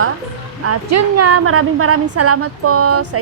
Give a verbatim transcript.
At yun nga, maraming maraming salamat po sa